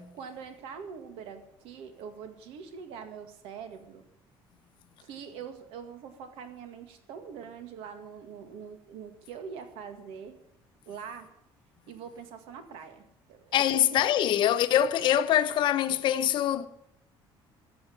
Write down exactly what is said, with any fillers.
Quando eu entrar no Uber aqui, eu vou desligar meu cérebro, que eu, eu vou focar minha mente tão grande lá no, no, no, no que eu ia fazer lá e vou pensar só na praia. É isso daí. Eu, eu, eu particularmente penso